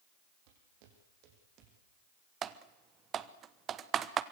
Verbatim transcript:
(no speech)